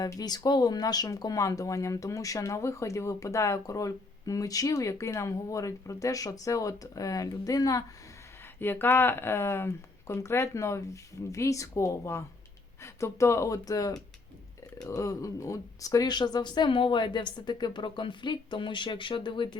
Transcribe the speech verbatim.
військовим нашим командуванням, тому що на виході випадає король мечів, який нам говорить про те, що це от людина, яка конкретно військова. Тобто, от, от, скоріше за все, мова йде все-таки про конфлікт, тому що якщо дивитися